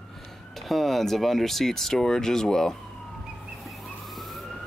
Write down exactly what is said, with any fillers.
tons of under-seat storage as well.